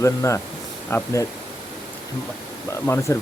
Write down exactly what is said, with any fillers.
না, আপনি মানুষের